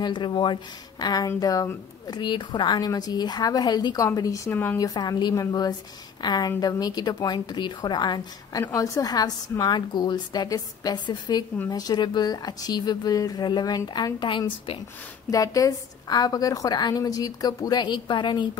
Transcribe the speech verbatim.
reward and um, read Quran Majid. Have a healthy competition among your family members and uh, make it a point to read Quran. And also have SMART goals, that is specific, measurable, achievable, relevant and time spent. That is, आप अगर कुरान मजीद का पूरा एक पारा नहीं